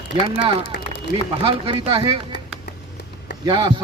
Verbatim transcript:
यांना मी बहाल करीत आहे। या